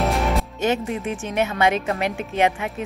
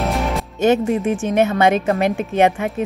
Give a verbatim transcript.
एक दीदी जी ने हमारे कमेंट किया था कि